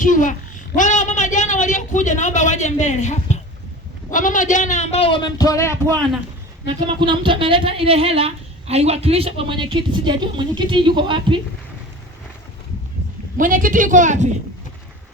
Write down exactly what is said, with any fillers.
kiwa. Wale wamama jana waliokuja naomba waje mbele hapa. Wamama jana ambao wamemtolea Bwana. Na kama kuna mtu ameleta ile hela aiwakilisha kwa mwenyekiti, sijajua mwenyekiti yuko wapi? Mwenyekiti yuko wapi?